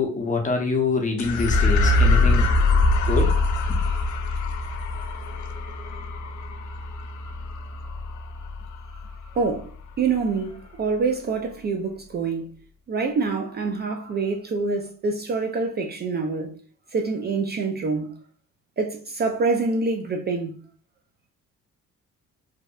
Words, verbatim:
What are you reading these days? Anything good? Oh, you know me, always got a few books going. Right now, I'm halfway through his historical fiction novel set in ancient Rome. It's surprisingly gripping.